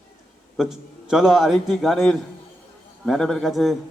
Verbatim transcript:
তো চলো আরেকটি গানের ম্যাডামের কাছে